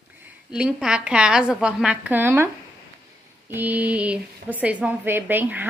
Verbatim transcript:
limpar a casa, vou arrumar a cama e vocês vão ver bem rápido.